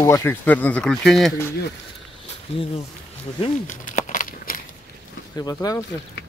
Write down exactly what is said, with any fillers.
Ваше экспертное заключение? Ні, ну, Хіба треба?